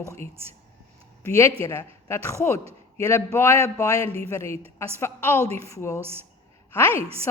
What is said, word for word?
nog iets. Weet julle dat God julle baie, baie liewer het as vir al die voëls? Hy sal